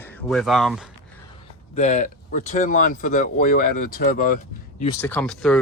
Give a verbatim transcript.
with um the return line for the oil out of the turbo used to come through